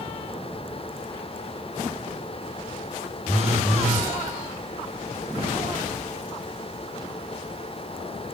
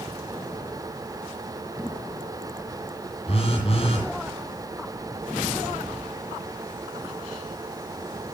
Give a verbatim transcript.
(no speech)